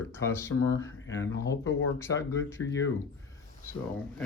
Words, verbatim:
customer, and I hope it works out good for you. So.